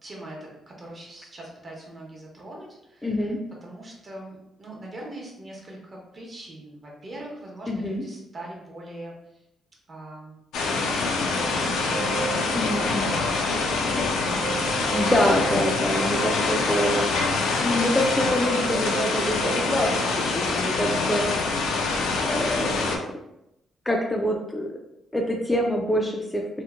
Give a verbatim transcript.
тема эта, которую щ сейчас пытаются многие затронуть, Мгм. потому что, ну, наверное, есть несколько причин. Во-первых, возможно, люди Мгм. стали более, а, эмоциональными. Да, да, да. Мне кажется, это ну, мне кажется, это не какая-то классная причина. Мне кажется, э, как-то вот, э, эта тема больше всех